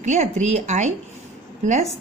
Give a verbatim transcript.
clear, three i plus